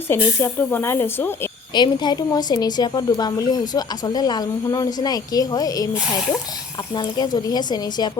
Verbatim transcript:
চেনি চিৰাপটো বনাই লৈছোঁ। এই মিঠাইটো মই চেনি চিৰাপত ডুবাম বুলি ভাবিছোঁ। আচলতে লালমোহনৰ নিচিনা একেই হয় এই মিঠাইটো। আপোনালোকে যদিহে চেনি চিৰাপত